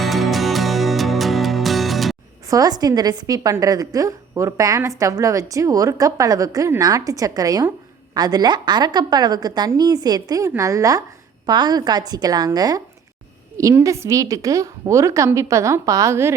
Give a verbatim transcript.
First இந்த recipe பண்ணுறதுக்கு ஒரு பேனை ஸ்டவ்வில் வச்சு ஒரு கப் அளவுக்கு நாட்டு சர்க்கரையும் அதில் அரை கப் அளவுக்கு தண்ணியும் சேர்த்து நல்லா பாகு காய்ச்சிக்கலாங்க. இந்த ஸ்வீட்டுக்கு ஒரு கம்பி பதம் பாகு